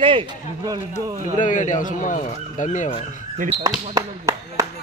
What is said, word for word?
Hey, libro libro. Libro dia dia semua. Dami apa? Jadi kali semua dia lagi.